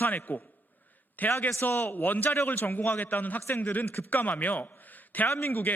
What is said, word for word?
나타냈고 대학에서 원자력을 전공하겠다는 학생들은 급감하며 대한민국의